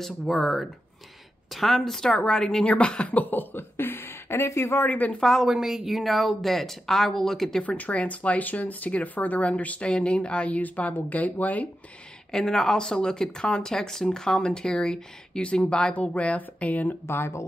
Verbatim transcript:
word. Time to start writing in your Bible. And if you've already been following me, you know that I will look at different translations to get a further understanding. I use Bible Gateway. And then I also look at context and commentary using Bible Ref and Bible